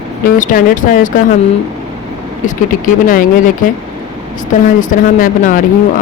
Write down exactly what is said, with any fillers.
ये standard size का हम इसकी टिक्की बनाएंगे। देखें इस तरह जिस तरह मैं बना रही हूँ